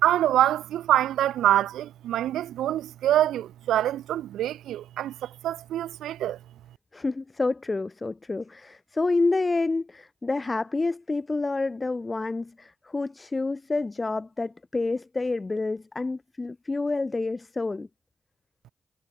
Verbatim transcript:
And once you find that magic, Mondays don't scare you, challenge don't break you, and success feels sweeter. So true, so true. So in the end, the happiest people are the ones who choose a job that pays their bills and f- fuel their soul.